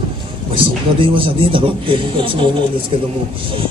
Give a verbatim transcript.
まあ、そんな電話じゃねえだろって僕はいつも思うんですけども。